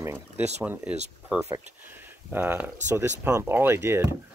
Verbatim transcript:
This one is perfect. Uh, so this pump, all I did